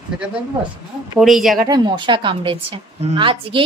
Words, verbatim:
পুরো এই জায়গাটায় মশা কামড়েছে আজকে।